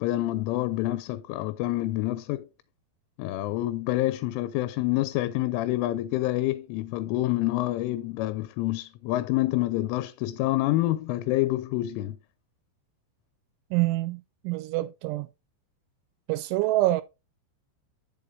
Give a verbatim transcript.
بدل ما تدور بنفسك او تعمل بنفسك وبلاش مش عارف ايه، عشان الناس تعتمد عليه بعد كده ايه يفاجئوهم ان هو ايه بقى بفلوس، وقت ما انت ما تقدرش تستغنى عنه فهتلاقيه بفلوس يعني. امم بالظبط اه. بس هو